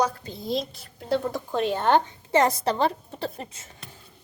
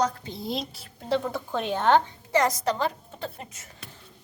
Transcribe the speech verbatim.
Blackpink. Bir de burada Kore. Bir de aslında var. Bu da üç.